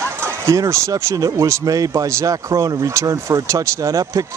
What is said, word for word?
The interception that was made by Zach Crone in return for a touchdown, that picked